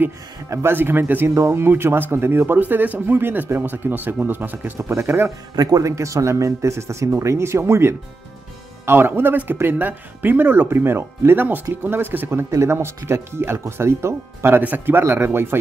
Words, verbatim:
básicamente haciendo mucho más contenido para ustedes. Muy bien, esperemos aquí unos segundos más a que esto pueda cargar. Recuerden que solamente se está haciendo un reinicio. Muy bien. Ahora, una vez que prenda, primero lo primero, le damos clic, una vez que se conecte le damos clic aquí al costadito para desactivar la red Wi-Fi.